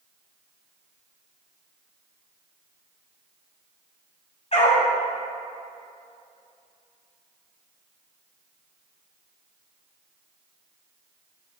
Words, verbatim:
(no speech)